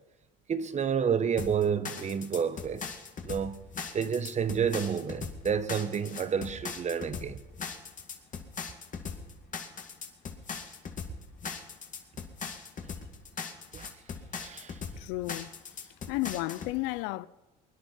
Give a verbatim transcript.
Kids never worry about being perfect. No, they just enjoy the moment. That's something adults should learn again. True. And one thing I love